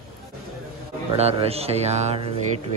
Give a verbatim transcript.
बड़ा रश है यार, वेट वेट